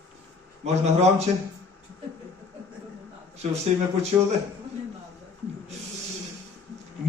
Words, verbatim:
Можна громче? Щоб всі ми почули?